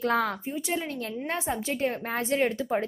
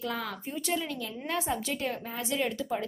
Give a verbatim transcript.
ஃபியூச்சரில் நீங்கள் என்ன சப்ஜெக்ட் மேஜர் எடுத்து படி